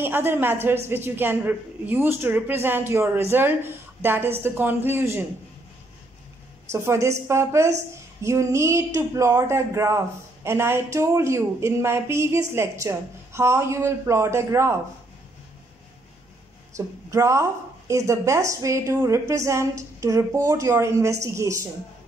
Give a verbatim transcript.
other methods which you can use to represent your result, that is the conclusion. So for this purpose, you need to plot a graph. And I told you in my previous lecture how you will plot a graph. So graph is the best way to represent, to report your investigation.